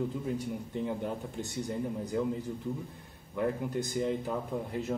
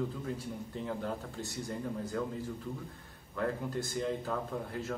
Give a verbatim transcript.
Em outubro a gente não tem a data precisa ainda, mas é o mês de outubro, vai acontecer a etapa regional.